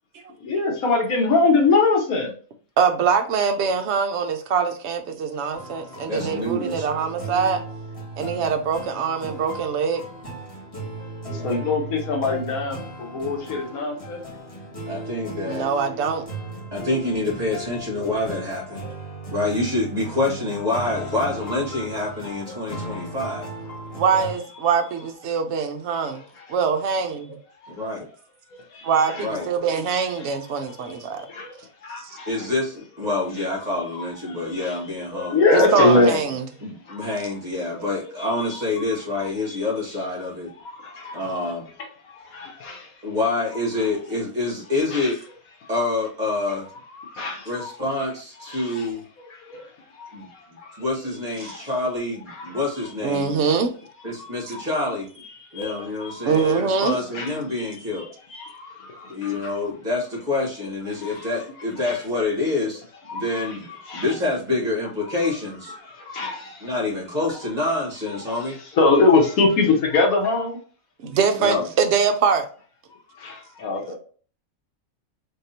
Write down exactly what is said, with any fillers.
Yeah, somebody getting hung is nonsense. A black man being hung on his college campus is nonsense, and That's then they ruled it a homicide, and he had a broken arm and broken leg. So you don't think somebody dying for bullshit is nonsense? I think that. No, I don't. I think you need to pay attention to why that happened. Right? You should be questioning why. Why is a lynching happening in twenty twenty-five? Why is why are people still being hung? Well, hanged. Right. Why are people right. still being hanged in twenty twenty-five? Is this, well, yeah, I call it a lynching, but yeah, I'm being hung. Yeah, it's called hanged. Hanged, yeah. But I want to say this, right? Here's the other side of it. Um, why is it, is is, is it a, a response to, what's his name, Charlie, what's his name? Mm-hmm. It's Mister Charlie, you know, you know what I'm saying? Mm-hmm. Response to him being killed. You know, that's the question, and if that if that's what it is, then this has bigger implications. Not even close to nonsense, homie. So it was two people together, huh? Different, no. a day apart. Oh, okay.